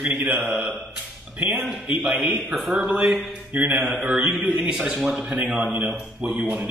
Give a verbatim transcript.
You're gonna get a, a pan, eight by eight preferably. You're gonna, or you can do it any size you want depending on, you know, what you want to do.